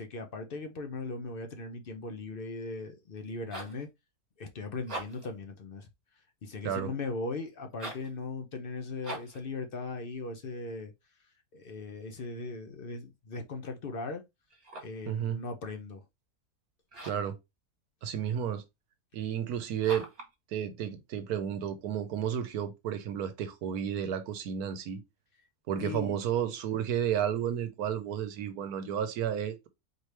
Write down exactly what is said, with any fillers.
que aparte de que primero luego me voy a tener mi tiempo libre y de, de liberarme, estoy aprendiendo también, ¿entendés? Y sé que si no Claro. me voy, aparte de no tener ese, esa libertad ahí o ese, eh, ese de- de- descontracturar, eh, Ujú, no aprendo. claro. Así mismo es. Y inclusive te, te, te pregunto, ¿cómo, cómo surgió, por ejemplo, este hobby de la cocina en sí? Porque Y famoso surge de algo en el cual vos decís, bueno, yo hacía esto